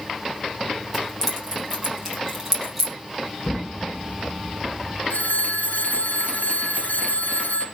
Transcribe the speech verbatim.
(no speech)